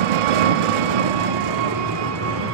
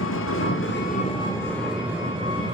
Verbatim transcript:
(no speech)